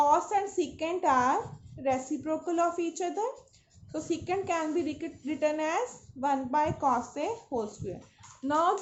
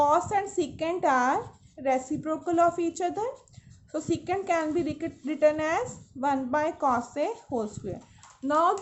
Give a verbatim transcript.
cos and secant are reciprocal of each other. So secant can be written as one by cos a whole square. Now